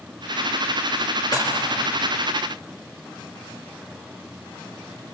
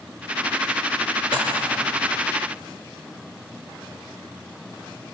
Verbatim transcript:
(no speech)